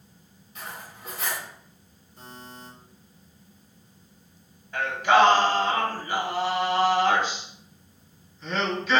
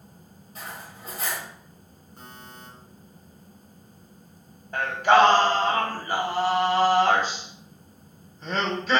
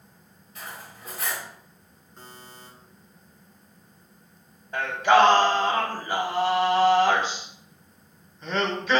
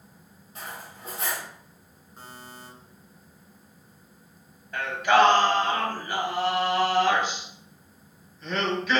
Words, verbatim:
Welcome, Lars. Welcome.